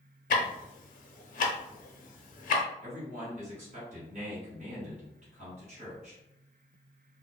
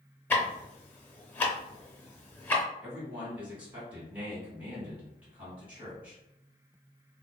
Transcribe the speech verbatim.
Everyone is expected, nay, commanded, to come to church.